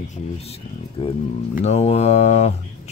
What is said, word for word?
It's gonna be good. Noah.